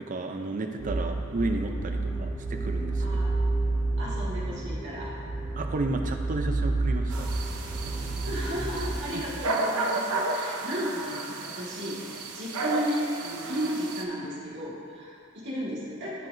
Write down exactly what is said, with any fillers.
かあの寝てたら上に乗ったりとかしてくるんですよ。遊んでほしいから。あ、これ今チャットで写真送りました。ありがとうございます。なんか私実家にね、今実家なんですけどいてるんですよ。